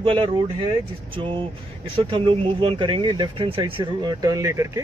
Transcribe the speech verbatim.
वाला रोड है जिस जो इस वक्त हम लोग मूव ऑन करेंगे लेफ्ट हैंड साइड से टर्न लेकर के।